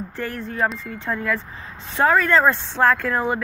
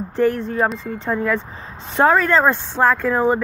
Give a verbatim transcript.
Daisy. I'm just going to be telling you guys, sorry that we're slacking a little bit.